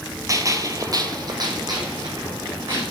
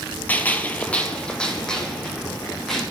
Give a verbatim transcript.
(no speech)